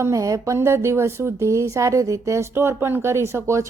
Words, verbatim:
તમે પંદર દિવસ સુધી સારી રીતે સ્ટોર પણ કરી શકો છો।